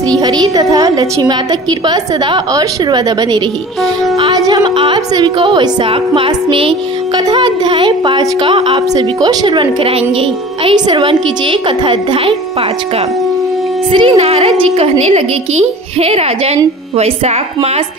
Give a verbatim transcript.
श्री हरि तथा लक्ष्मी माता की कृपा सदा और सर्वदा बनी रही। आज हम आप सभी को वैशाख मास में कथा अध्याय पाँच का आप सभी को श्रवण कराएंगे। आइए श्रवण कीजिए कथा अध्याय पाँच का। श्री नारद जी कहने लगे कि हे राजन, वैशाख मास